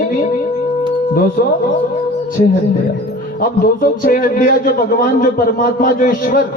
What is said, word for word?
दो सौ छह हड्डियां। अब दो सौ छह हड्डियां जो भगवान, जो परमात्मा, जो ईश्वर